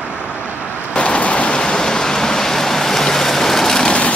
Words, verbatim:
(no speech)